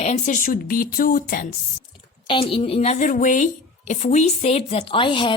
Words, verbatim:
answer should be two tenths. And in another way, if we said that I have